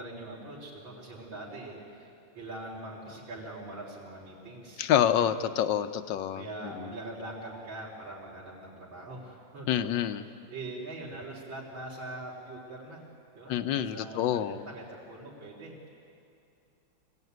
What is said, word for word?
yung approach, 'di ba? Kasi kung dati kailangan pang pisikal na umarap sa mga meetings. Oo, totoo, totoo. Kaya Mm. maglakad-lakad ka para maghanap ng trabaho. Mm. Eh, ngayon halos lahat nasa computer na, 'di ba? Mm, Nasa internet totoo. na, kahit sa phone mo puwede.